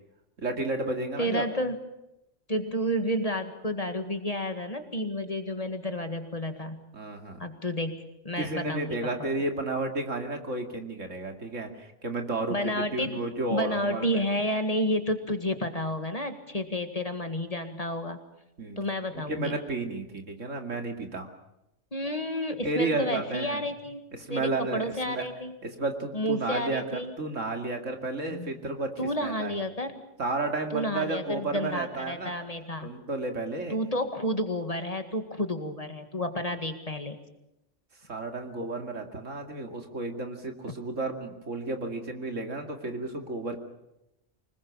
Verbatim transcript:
लटी लट बजेगा ना तेरा जब। तो, जो तू उस दिन रात को दारू पी के आया था ना तीन बजे, जो मैंने दरवाजा खोला था। हाँ हाँ। अब तू देख, मैं किसी ने नहीं बताऊंगी देखा, पापा तेरी को। ये बनावटी कहानी ना कोई यकीन नहीं करेगा, ठीक है। कि मैं दारू पी के बनावटी, तीन बजे और बनावटी मरते। है या नहीं ये तो तुझे पता होगा ना अच्छे से, तेरा मन ही जानता होगा। हम्म, तो मैं क्योंकि मैंने बताऊंगी। पी नहीं थी, ठीक है ना, मैं नहीं पीता। हम्म तेरी स्मेल तो हरकत वैसे ही आ रही थी। है तेरे स्मेल। कपड़ों से आ रही थी। स्मेल स्मेल तू तू मुंह से नहा आ लिया रही कर, थी। तू नहा लिया कर पहले, फिर तेरे को अच्छी तू नहा स्मेल आए। लिया कर। सारा टाइम तू नहा बंदा लिया जब कर, गोबर में गंधाता रहता है ना। रहता हमेशा। सुन तो ले पहले। तू तो खुद गोबर है, तू खुद गोबर है, तू अपना देख पहले। सारा टाइम गोबर में रहता ना आदमी, उसको एकदम से खुशबूदार फूल के बगीचे में मिलेगा ना, तो फिर भी उसको गोबर